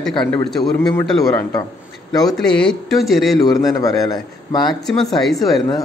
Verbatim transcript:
കണ്ടുപിടിച്ച ഉറുമ്പിമുട്ട ലൂറാണ് കേട്ടോ. ലോകത്തിലെ ഏറ്റവും ചെറിയ ലൂർ എന്ന് തന്നെ പറയാം അല്ലേ. മാക്സിമം സൈസ് വരുന്നത്